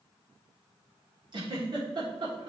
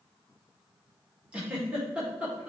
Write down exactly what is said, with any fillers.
(no speech)